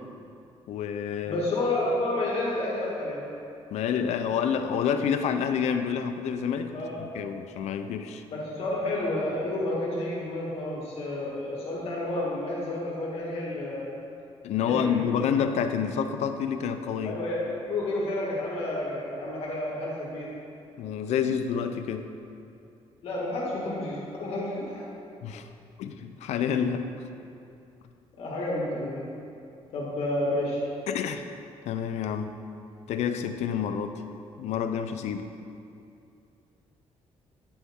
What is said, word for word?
بس هو هو ميال للاهلي اكتر يعني. وميال للاهلي. هو قال لك هو دلوقتي بيدافع عن الاهلي جامد، بيقول لك انا كنت في الزمالك كنت اه زملكاوي عشان ما يكذبش. بس سؤال حلو، اكنه ما كانش هيجي في دماغه خالص. آه، السؤال بتاع ان هو الاهلي الزمالك الزمالك الاهلي هي ال- ان هي هو اللي البروباجندا بتاعت الصفقات دي اللي كانت قويه. ايوه بينه وبينه فعلا كانت عامله كانت عامله حاجه حادثه كبيره. مم، زي زيزو دلوقتي كده. لا ما حدش مهتم بزيزو، حد مهتم بزيزو. حاليا لا. حاجه بنت لذينه. طب آه، ماشي. تمام يا عم، انت كده كسبتني المره دي، المره الجايه مش هسيبك.